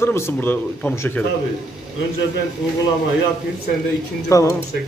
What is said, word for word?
Hazır mısın burada pamuk şekeri? Tabii. Önce ben uygulamayı yapayım. Sen de ikinci tamam. pamuk şekeri.